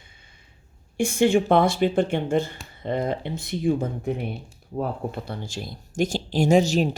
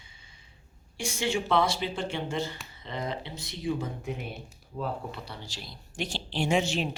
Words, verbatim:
इससे जो पास पेपर के अंदर एम सी क्यू बनते हैं वो आपको पता होना चाहिए। देखिए एनर्जी